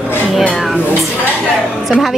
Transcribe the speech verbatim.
Yeah. So I'm having